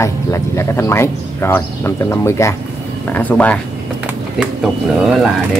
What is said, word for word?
đây là chỉ là cái thanh máy rồi năm trăm năm mươi k. Mã số ba tiếp tục nữa là đèn